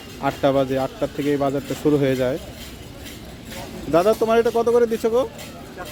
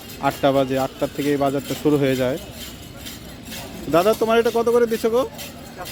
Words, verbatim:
আটটা বাজে, আটটার থেকে এই বাজারটা শুরু হয়ে যায়। দাদা তোমার এটা কত করে দিচ্ছ গো?